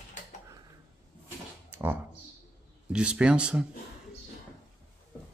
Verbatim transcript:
Ó, dispensa.